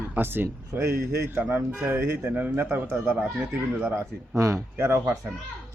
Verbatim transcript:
আছেন এই এই তানার এই তানার নেতা যারা আছেন নেতৃবৃন্দ যারা আছেন এরাও পারছে না